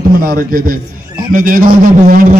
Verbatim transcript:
मना रखे थे। हमने देखा होगा